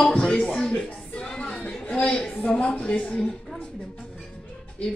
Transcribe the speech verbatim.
Précis. Oui, vraiment précis.